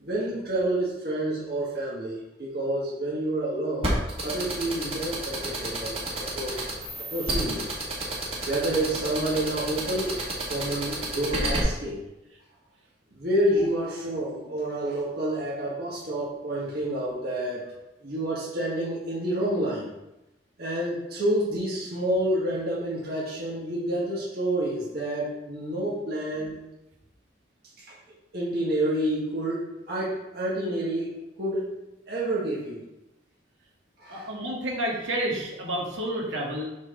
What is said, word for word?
When you travel with friends or family, because when you are alone, others feel more comfortable appro- approaching you. Whether it's someone in an open, common room asking where you are from, or a local at a bus stop pointing out that you are standing in the wrong line. And through these small random interaction, you gather stories that no plan itinerary could itinerary could ever give you. Uh, uh, one thing I cherish about solo travel